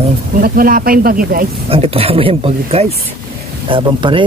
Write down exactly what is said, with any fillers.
Hanggat wala pa yung bagyo guys. Hanggat wala pa yung bagyo guys. Tabang pa rin.